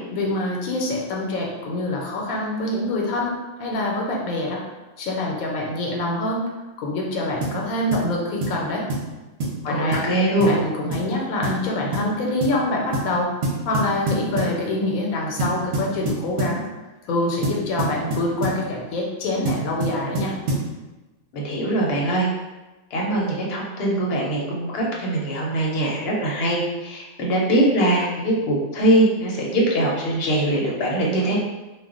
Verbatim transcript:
Việc mà chia sẻ tâm trạng cũng như là khó khăn với những người thân hay là với bạn bè đó sẽ làm cho bạn nhẹ lòng hơn, cũng giúp cho bạn có thêm động lực khi cần đấy. Ngoài ra, OK luôn. bạn cũng hãy nhắc lại cho bản thân cái lý do bạn bắt đầu, hoặc là nghĩ về cái ý nghĩa đằng sau cái quá trình cố gắng, thường sẽ giúp cho bạn vượt qua cái cảm giác chán nản lâu dài đó nha. Mình hiểu rồi bạn ơi. Cảm ơn những cái thông tin của bạn ngày cung cấp cho mình ngày hôm nay nha, rất là hay. Mình đã biết là những cái cuộc thi nó sẽ giúp cho học sinh rèn luyện được bản lĩnh như thế